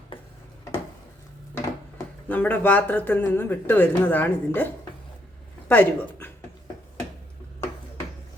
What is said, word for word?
നമ്മുടെ പാത്രത്തിൽ നിന്ന് വിട്ട് വരുന്നതാണ് ഇതിൻ്റെ പരുവം.